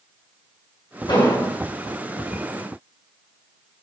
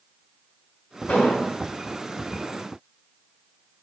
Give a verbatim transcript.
(no speech)